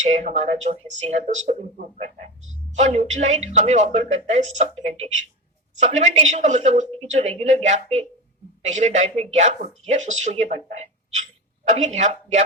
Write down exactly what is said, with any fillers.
है, हमारा जो है सेहत उसको इम्प्रूव करता है। और न्यूट्रीलाइट हमें ऑफर करता है सप्लीमेंटेशन। सप्लीमेंटेशन का मतलब होता है कि जो रेगुलर गैप पे रेगुलर डाइट में गैप होती है उसको ये बनता है। अब ये गैप गैप